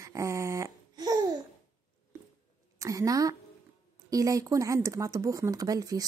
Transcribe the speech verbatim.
آه هنا إلا يكون عندك مطبوخ من قبل في